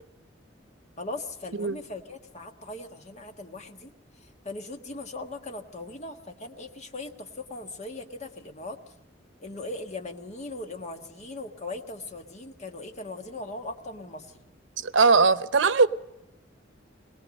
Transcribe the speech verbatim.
خلاص. فالمهم مم. فرجعت فقعدت اعيط عشان قاعده لوحدي. فنجود دي ما شاء الله كانت طويله، فكان ايه في شويه تفرقه عنصريه كده في الامارات، انه ايه اليمنيين والاماراتيين والكويت والسعوديين كانوا ايه كانوا واخدين وضعهم اكتر من المصري. اه اه، تنمر.